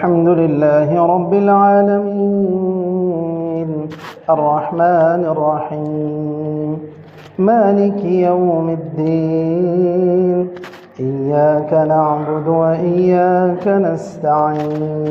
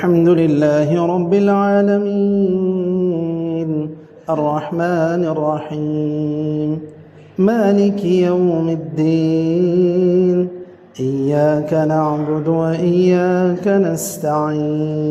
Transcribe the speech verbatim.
الحمد لله رب العالمين الرحمن الرحيم مالك يوم الدين إياك نعبد وإياك نستعين